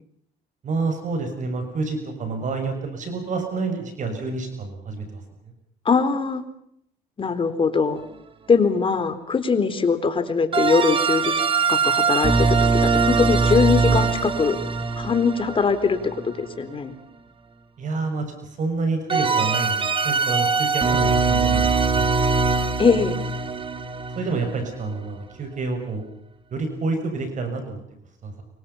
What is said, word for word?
まあ、そうですね、ま、くじとか、ま、場合によっても仕事が少ない時期はじゅうにじとかも始めてますね。ああ、なるほど。でも、まあ、くじに仕事始めて夜じゅうじ近く働いてる時だと、ほんとにじゅうにじかん近く、半日働いてるってことですよね？いや、ま、ちょっとそんなに体力はないので、体力は休憩は取るようにしてるんですけどええ。それでもやっぱりちょっと、あの、ま、休憩をこう、より効率よくできたらなと思って、